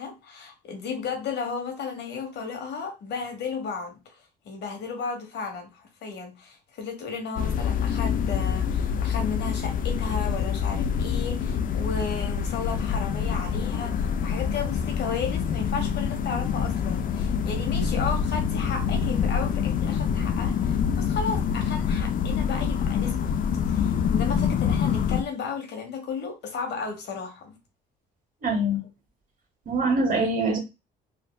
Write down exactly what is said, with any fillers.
دي بجد لو هو مثلا هي وطليقها بهدلوا بعض، يعني بهدلوا بعض فعلا حرفيا. فضلت تقول ان هو مثلا اخد اخد منها شقتها ولا مش عارف ايه وسلط حرامية عليها وحاجات كده. بصي كوارث ما ينفعش كل الناس تعرفها اصلا. يعني ماشي اه خدتي حقك، هي في الاول في الاخر اخدت حقها، بس خلاص اخدنا حقنا بقى يبقى نسكت. انما فكرة ان احنا نتكلم بقى والكلام ده كله صعب قوي بصراحة. ايوه، هو انا زي